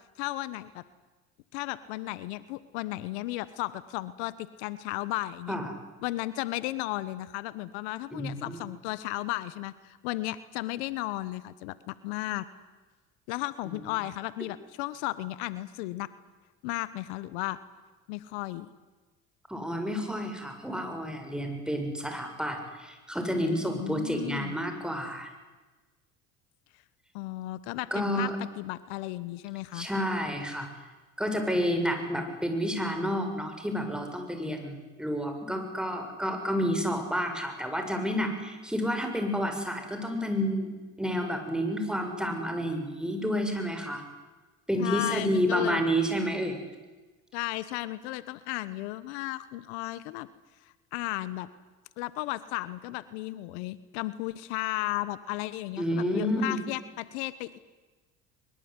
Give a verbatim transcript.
ถ้าวันไหนแบบถ้าแบบวันไหนเงี้ยผู้วันไหนเงี้ยมีแบบสอบแบบสองตัวติดกันเช้าบ่ายอ่าเงี้ยวันนั้นจะไม่ได้นอนเลยนะคะแบบเหมือนประมาณว่าถ้าพอืรุ่งเนี้ยสอบสองตัวเช้าบ่ายใช่ไหมวันเนี้ยจะไม่ได้นอนเลยค่ะจะแบบหนักมากแล้วทางของคุณออยคะแบบมีแบบช่วงสอบอย่างเงี้ยอ่านหนังสือหนักมากไหมคะหรือว่าไม่ค่อยของออยไม่ค่อยค่ะเพราะว่าออยอ่ะเรียนเป็นสถาปัตย์เขาจะเน้นส่งโปรเจกต์งานมากกว่าอ๋อก็แบบเป็ก็นภาคปฏิบัติอะไรอย่างนี้ใช่ไหมคะใช่ค่ะก็จะไปหนักแบบเป็นวิชานอกเนาะที่แบบเราต้องไปเรียนรวมก็ก็ก็ก็มีสอบบ้างค่ะแต่ว่าจะไม่หนักคิดว่าถ้าเป็นประวัติศาสตร์ก็ต้องเป็นแนวแบบเน้นความจำอะไรอย่างนี้ด้วยใช่ไหมคะเป็นใช่ทฤษฎีมันก็เลย ประมาณนี้ใช่ไหมเอ่ยใช่ใช่มันก็เลยต้องอ่านเยอะมากคุณออยก็แบบอ่านแบบแล้วประวัติศาสตร์มันก็แบบมีโหยกัมพูชาแบบอะไรอย่างเงี้อืยคือแบบเยอะมากแยกมประเทศไป